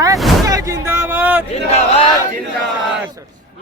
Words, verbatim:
जिंदाबाद जिंदाबाद जिंदाबाद।